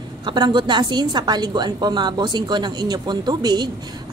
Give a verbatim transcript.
Kaparanggot na asin sa paliguan po mga bossing ko ng inyo pong tubig.